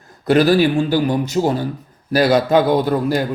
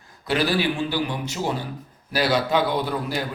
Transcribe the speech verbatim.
그러더니 문득 멈추고는 내가 다가오도록 내버려